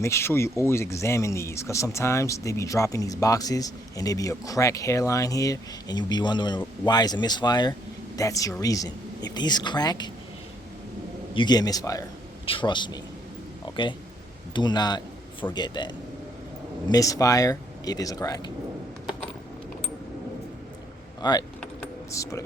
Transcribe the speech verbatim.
Make sure you always examine these, because sometimes they be dropping these boxes and there be a crack hairline here and you'll be wondering why is a misfire. That's your reason. If these crack, you get misfire. Trust me. Okay? Do not forget that. Misfire, it is a crack. Alright, let's put it